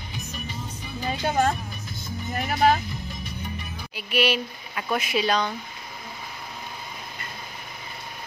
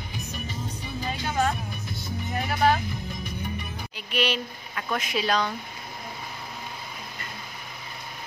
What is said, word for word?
Nangyay ka ba? Nangyay ka ba? Again, ako Shillong.